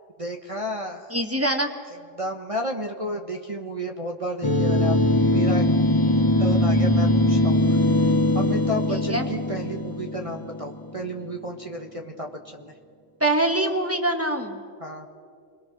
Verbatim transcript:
देखा। इजी था ना। एकदम मेरा मेरे को देखी हुई मूवी है, बहुत बार देखी है मैंने। अब मेरा टर्न आ गया, मैं पूछता हूँ। अमिताभ ठीक बच्चन है। की पहली मूवी का नाम बताओ। पहली मूवी कौन सी करी थी अमिताभ बच्चन ने? पहली मूवी का नाम। हाँ।